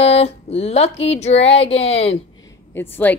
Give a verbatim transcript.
Lucky Dragon. It's like